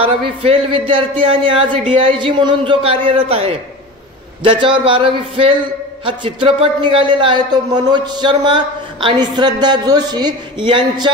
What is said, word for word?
बारावी फेल विद्यार्थी आणि आज डी आय जी म्हणून जो कार्यरत आहे, ज्याच्यावर बारावी फेल हा चित्रपट निघालेला आहे, तो मनोज शर्मा आणि श्रद्धा जोशी यांच्या